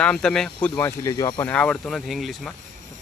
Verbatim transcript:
નામ તમે ખુદ વાંચી લેજો, આપણને આવડતું નથી ઇંગ્લિશમાં.